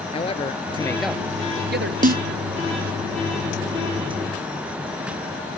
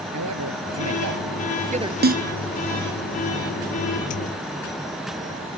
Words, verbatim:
However, to make up, together